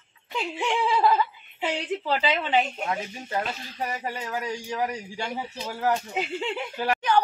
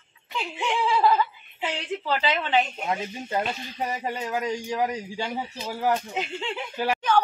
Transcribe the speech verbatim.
এই পটাই বানাই আগের দিন প্যারাশুট খেলে খেলে এবারে এবারে ভিটামিন হচ্ছে বলবা